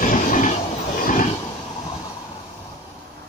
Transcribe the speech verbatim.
(no speech)